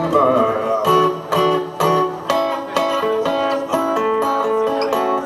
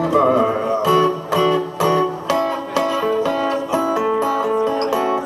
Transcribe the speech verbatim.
(no speech)